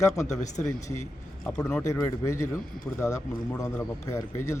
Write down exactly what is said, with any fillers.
ఇంకా కొంత విస్తరించి అప్పుడు నూట ఇరవై ఏడు పేజీలు ఇప్పుడు దాదాపు మూడు వందల ముప్పై ఆరు పేజీల